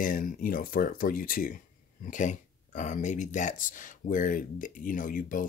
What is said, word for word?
and, you know, for, for you too. Okay. Uh, maybe that's where, you know, you both